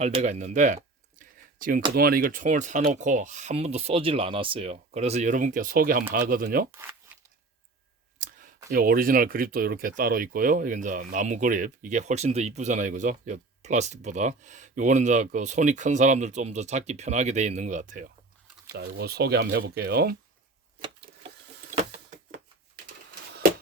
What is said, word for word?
할배가 있는데 지금 그동안 이걸 총을 사놓고 한 번도 쏘질 않았어요. 그래서 여러분께 소개 한번 하거든요. 이 오리지널 그립도 이렇게 따로 있고요. 이게 이제 나무 그립, 이게 훨씬 더 이쁘잖아요, 그죠? 이 플라스틱보다. 요거는 이제 그 손이 큰 사람들 좀 더 잡기 편하게 되어 있는 것 같아요. 자, 이거 소개 한번 해볼게요.